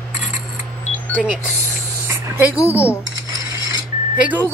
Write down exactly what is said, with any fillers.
Dang it. Hey Google. Hey Google.